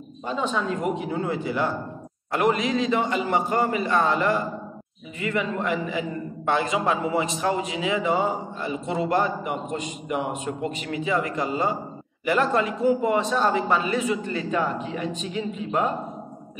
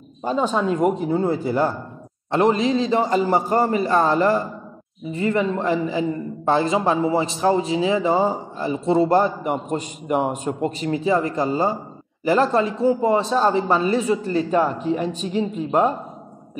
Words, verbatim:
Pas dans un niveau qui nous, nous était là. Alors, l'île dans Al-Maqam al-A'la, ils vivent un, un, un, par exemple un moment extraordinaire dans Al-Qurubat, dans, dans cette proximité avec Allah. Là, là, quand ils comparent ça avec ben, les autres l'états qui ont un signe plus bas,